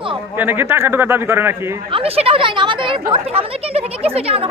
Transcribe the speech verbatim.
কেন কি টাকা টুকা দাবি করে নাকি আমি সেটাও জানি না। আমাদের ভোট আমাদের কেন্দ্র থেকে কিছু জানানো